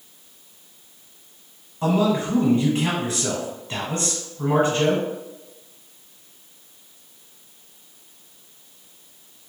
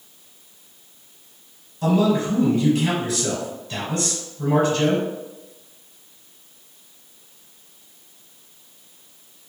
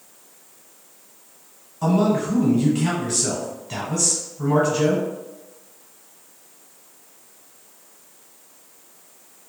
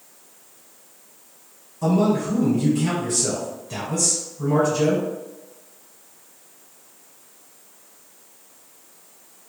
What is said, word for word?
"Among whom do you count yourself, Dallas?" remarked Joe.